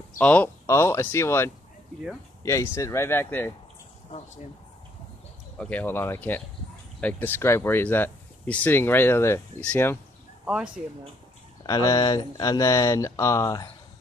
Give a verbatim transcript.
Oh, oh, I see one. You do? Yeah, he's sitting right back there. I don't see him. Okay, hold on, I can't like describe where he's at. He's sitting right over there. You see him? Oh, I see him now. And oh, then, and then, uh,